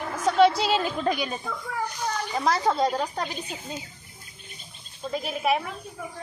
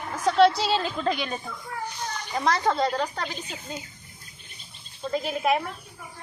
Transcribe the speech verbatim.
सकाळची गेली, कुठे गेले तर त्या माणसाला रस्ता बी दिसत नाही, कुठे गेली काय माहिती.